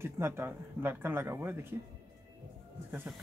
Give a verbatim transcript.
कितना लटकन लगा हुआ है, देखिए इसका सब